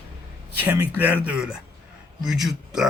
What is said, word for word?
Kemikler de öyle. Vücutta